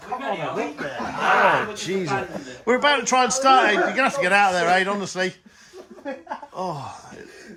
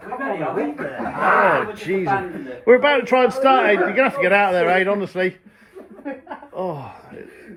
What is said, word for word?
Oh, Jesus. We're about to try and start. You're going to have to get out of there, Aid, honestly. Oh.